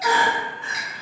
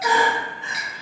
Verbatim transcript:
(no speech)